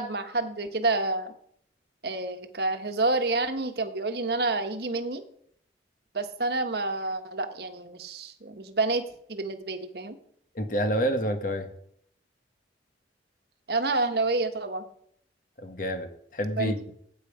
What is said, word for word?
مع حد كده، آه، كهزار يعني، كان بيقولي ان انا يجي مني. بس انا ما لا يعني مش مش بناتي بالنسبه لي، فاهم؟ انت اهلاويه ولا زملكاويه؟ انا اهلاويه طبعا. طب جامد، وانت؟ تحبي